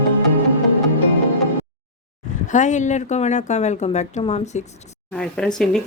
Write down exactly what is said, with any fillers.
Hi எல்லாருக்கும் வணக்கம், welcome back to mom six. Hi friends, இன்றைக்கி